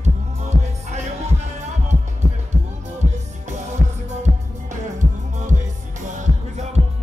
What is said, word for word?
(no speech)